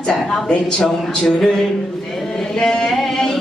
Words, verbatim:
자, 내 청춘을 내